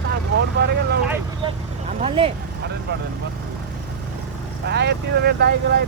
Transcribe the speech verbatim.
phone परेको ल आम्फाले पार्दैन पार्दैन बस आए त्यो बेला दाइको लागि